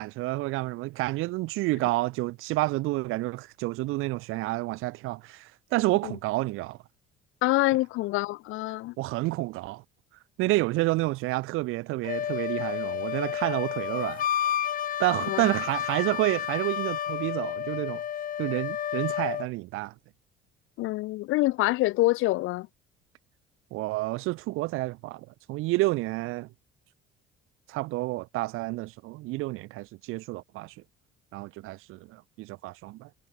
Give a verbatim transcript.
缆车或者干什么，感觉巨高，九七八十度，感觉九十度那种悬崖往下跳，但是我恐高，你知道吧？啊，你恐高啊？我很恐高。那天有些时候那种悬崖特别特别特别厉害那种，我真的看到我腿都软，但但是还还是会还是会硬着头皮走，就那种就人人菜，但是瘾大。嗯，那你滑雪多久了？我是出国才开始滑的，从一六年，差不多我大三的时候，一六年开始接触了滑雪，然后就开始一直滑双板。